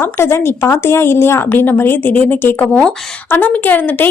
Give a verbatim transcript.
சாப்பிட்டதை நீ பார்த்தியா இல்லையா அப்படின்ற மாதிரியே திடீர்னு கேட்கவும் அனாமிகா இருந்துட்டு